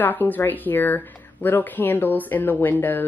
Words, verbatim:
stockings right here, little candles in the windows.